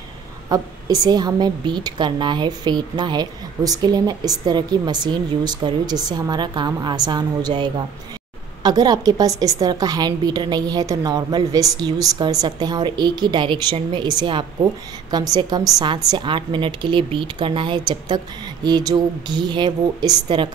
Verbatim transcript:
अब इसे हमें बीट करना है, फेंटना है। उसके लिए मैं इस तरह की मशीन यूज़ कर रही हूँ जिससे हमारा काम आसान हो जाएगा। अगर आपके पास इस तरह का हैंड बीटर नहीं है तो नॉर्मल विस्क यूज़ कर सकते हैं और एक ही डायरेक्शन में इसे आपको कम से कम सात से आठ मिनट के लिए बीट करना है, जब तक ये जो घी है वो इस तरह